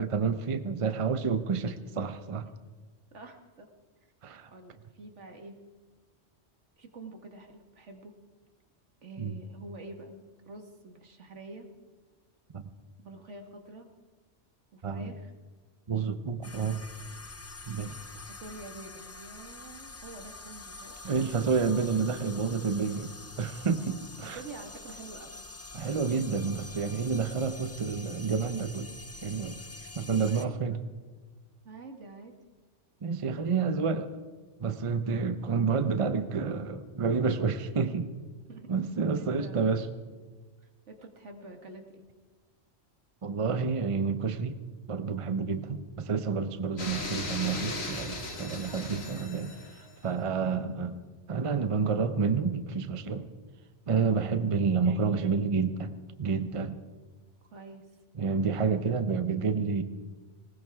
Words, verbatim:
تمام في زي الحواوشي والكشري، صح صح. صح صح. اقول لك في بقى ايه، في كومبو كده حلو بحبه. إيه مم. هو ايه بقى؟ رز بالشعرية، آه. ملوخية خضراء، آه. وفراخ، رز بكوك اه. ب- وفاصوليا بيضة. ياه هو ده الكومبو بقى. ايه الفاصوليا البيضاء اللي دخلت بوظت الدنيا؟ الفاصوليا على فكرة حلوة قوي. حلوة جدا، بس يعني ايه اللي دخلها في وسط الجمال ده كله يعني؟ احنا كنا بنقف عادي، هنا. عادي عادي. ماشي، خليها أذواق. بس انت الكومبوهات بتاعتك آه، غريبة شوية. بس بس انت قشطة ماشي. انت بتحب اكلات ايه؟ والله يعني الكشري برضه بحبه جدا، بس لسه ما جربتش برضه زي ما قلت لك كان مرة، يعني حديث يعني. ف أنا نبقى نجرب منه، مفيش مشكلة. أنا بحب المكرونة بشاميل جدا جدا. كويس. يعني دي حاجة كده بتجيب لي